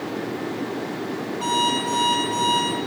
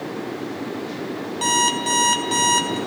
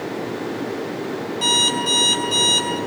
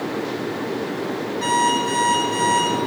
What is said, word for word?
(no speech)